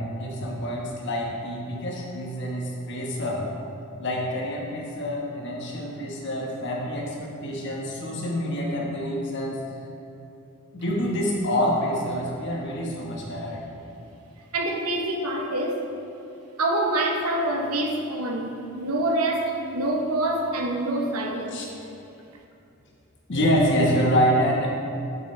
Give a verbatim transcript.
give some points like the biggest reason is pressure, like career pressure, financial pressure, family expectations, social media comparisons. Due to this all pressures, we are really so much tired. And the crazy part is, our minds are always on. No rest, no pause, and no silence. Yes, yes, you're right. And